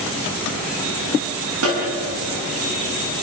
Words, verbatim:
(no speech)